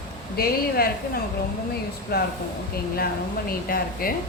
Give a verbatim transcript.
Daily வேருக்கு நமக்கு ரொம்பவே யூஸ்ஃபுல்லாக இருக்கும். ஓகேங்களா, ரொம்ப நீட்டாக இருக்குது.